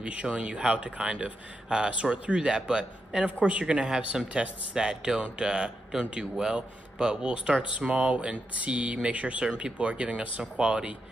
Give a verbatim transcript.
be showing you how to kind of uh, sort through that. But and of course you're going to have some tests that don't uh, don't do well, but we'll start small and see, make sure certain people are giving us some quality